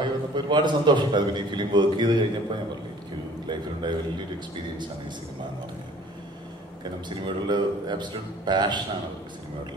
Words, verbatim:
ഒരുപാട് സന്തോഷമുണ്ടായിരുന്നു. പിന്നെ ഈ ഫിലിം വർക്ക് ചെയ്ത് കഴിഞ്ഞപ്പോൾ ഞാൻ പറഞ്ഞു എനിക്കൊരു ലൈഫിലുണ്ടായ വലിയൊരു എക്സ്പീരിയൻസ് ആണ് ഈ സിനിമ എന്ന് പറഞ്ഞത്. കാരണം സിനിമയോടുള്ള ആബ്സല്യൂട്ട് പാഷനാണ് സിനിമയോടുള്ള.